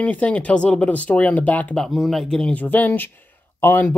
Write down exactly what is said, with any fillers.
anything. It tells a little bit of a story on the back about Moon Knight getting his revenge on